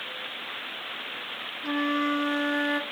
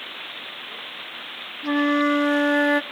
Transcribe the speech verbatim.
(no speech)